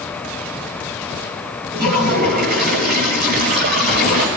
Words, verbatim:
(no speech)